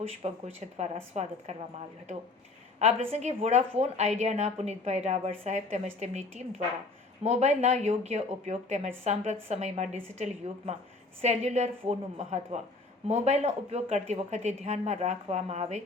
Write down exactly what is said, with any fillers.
પુષ્પગુચ્છ દ્વારા સ્વાગત કરવામાં આવ્યું હતું. આ પ્રસંગે વોડાફોન આઈડિયાના પુનિતભાઈ રાવળ સાહેબ તેમજ તેમની ટીમ દ્વારા મોબાઈલના યોગ્ય ઉપયોગ તેમજ સાંપ્રત સમયમાં ડિજિટલ યુગમાં સેલ્યુલર ફોનનું મહત્વ, મોબાઈલનો ઉપયોગ કરતી વખતે ધ્યાનમાં રાખવામાં આવે